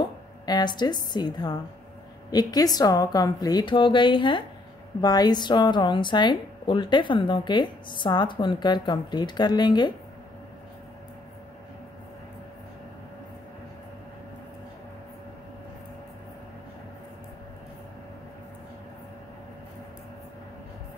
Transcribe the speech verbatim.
एस्टिस सीधा। इक्कीस रो कंप्लीट हो गई है। बाईस रो रॉन्ग साइड उल्टे फंदों के साथ बुनकर कंप्लीट कर लेंगे।